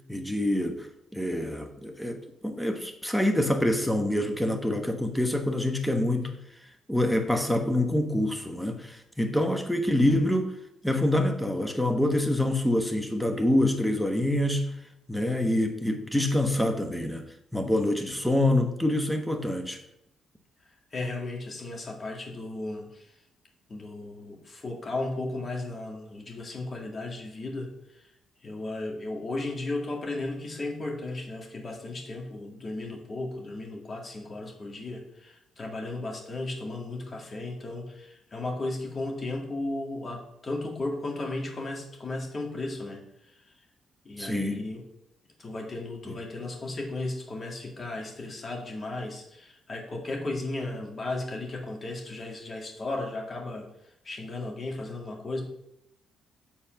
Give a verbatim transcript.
e de é, é, é sair dessa pressão mesmo, que é natural que aconteça quando a gente quer muito é, passar por um concurso, não é? Então, acho que o equilíbrio é fundamental. Acho que é uma boa decisão sua, assim, estudar duas, três horinhas, né? E, e descansar também, né? Uma boa noite de sono, tudo isso é importante. É realmente assim, essa parte do, do focar um pouco mais na, eu digo assim, qualidade de vida. Eu, eu, hoje em dia eu estou aprendendo que isso é importante, né? Eu fiquei bastante tempo dormindo pouco, dormindo quatro, cinco horas por dia, trabalhando bastante, tomando muito café, então é uma coisa que com o tempo, a, tanto o corpo quanto a mente começa, começa a ter um preço, né? E Sim. aí tu vai tendo, tu vai tendo as consequências, tu começa a ficar estressado demais, aí qualquer coisinha básica ali que acontece, tu já, já estoura, já acaba xingando alguém, fazendo alguma coisa.